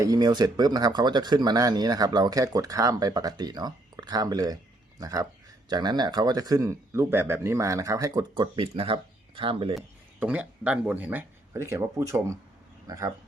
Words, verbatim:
อีเมลเสร็จปุ๊บนะครับเขาก็จะขึ้นมาหน้านี้นะครับเราแค่กดข้ามไปปกติเนาะกดข้ามไปเลยนะครับจากนั้นเนี่ยเขาก็จะขึ้นรูปแบบแบบนี้มานะครับให้กดกดปิดนะครับข้ามไปเลยตรงเนี้ยด้านบนเห็นไหมเขาจะเขียนว่าผู้ชมนะครับ